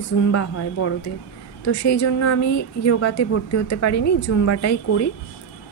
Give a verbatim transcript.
Zumba হয় বড়দের, তো সেই জন্য আমি যোগাতে ভর্তি হতে পারিনি, জুম্বাটাই করি।